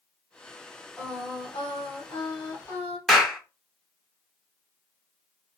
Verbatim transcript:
(no speech)